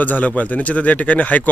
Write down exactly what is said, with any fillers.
झालं पाहिजे. निश्चितच या ठिकाणी हायकॉर्ट